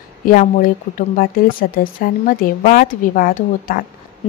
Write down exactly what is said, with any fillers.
यामुळे कुटुंबातील सदस्यांमध्ये वादविवाद होतात.